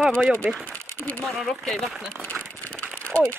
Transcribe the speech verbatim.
Fan vad jobbigt. Din morgonrock är i vattnet. Oj.